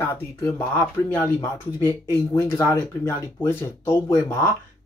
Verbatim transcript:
တာတီတွင်မှာ Premier League မှာအထူးသဖြင့်အိမ်ကွင်းကစားတဲ့ Premier League ပွဲစဉ်သုံးပွဲမှာ